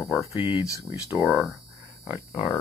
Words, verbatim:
of our feeds. We store our, our